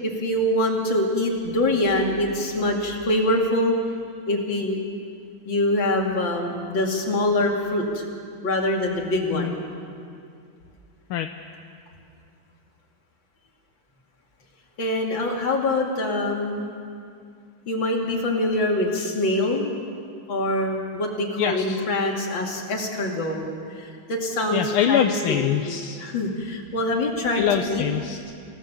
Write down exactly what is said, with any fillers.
If you want to eat durian, it's much flavorful if you, you have um, the smaller fruit rather than the big one. Right. And uh, how about um, you might be familiar with snail or what they call in Yes. France as escargot. That Yes, sounds I love fancy. snails. Well, have you I tried to love eat? snails.